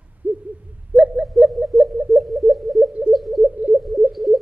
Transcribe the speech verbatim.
(no speech)